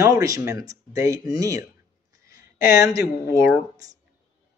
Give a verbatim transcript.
nourishment they need. And the word